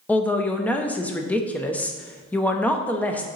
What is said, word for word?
Although your nose is ridiculous, you are not the less